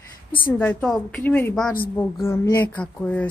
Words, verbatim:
Mislim da je to krimer i bar zbog mlijeka koje